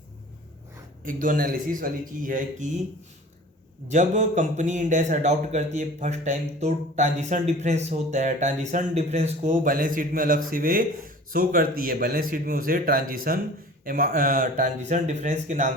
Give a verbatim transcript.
एक दो एनालिसिस वाली चीज़ है कि जब कंपनी इंड एस अडॉप्ट करती है फर्स्ट टाइम तो ट्रांजिशन डिफरेंस होता है। ट्रांजिशन डिफरेंस को बैलेंस शीट में अलग से वे शो करती है, बैलेंस शीट में उसे ट्रांजिशन ट्रांजिशन डिफरेंस के नाम